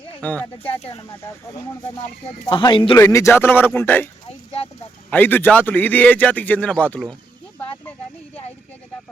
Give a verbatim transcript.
ఇందులో ఎన్ని జాతుల వరకు ఉంటాయి? ఐదు జాతులు. ఇది ఏ జాతికి చెందిన బాతులు?